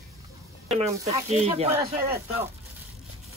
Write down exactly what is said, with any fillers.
Mantequilla. Aquí se puede hacer esto.